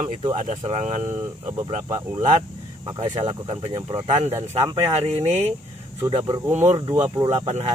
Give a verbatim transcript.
itu ada serangan beberapa ulat, maka saya lakukan penyemprotan dan sampai hari ini sudah berumur dua puluh delapan hari.